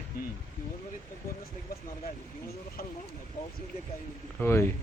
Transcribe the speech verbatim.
दिवसभर इतकं कोण नसलं की बसणार गाडी, दिवसभर हलणार नाही, पाऊस येऊ दे काही. होय.